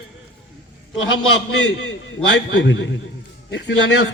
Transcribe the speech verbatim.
तो हम अपनी वाइफ को भेजे, एक शिलान्यास